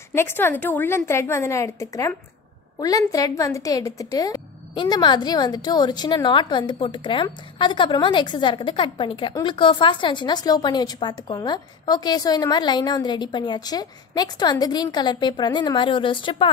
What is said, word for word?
Next வந்துட்டு உள்ளன் thread வந்து நான் எடுத்துக்கிறேன். உள்ளன் த்ரெட் வந்துட்டு எடுத்துட்டு இந்த மாதிரி வந்துட்டு ஒரு சின்ன நாட் வந்து போட்டுக்கிறேன். அதுக்கப்புறமா அந்த எக்ஸஸாக இருக்கிறது கட் பண்ணிக்கிறேன். உங்களுக்கு ஃபாஸ்ட் ஆச்சுன்னா ஸ்லோ பண்ணி வச்சு பார்த்துக்கோங்க. ஓகே, ஸோ இந்த மாதிரி லைனாக வந்து ரெடி பண்ணியாச்சு. நெக்ஸ்ட் வந்து க்ரீன் கலர் பேப்பர் வந்து இந்த மாதிரி ஒரு ஸ்ட்ரிப்பாக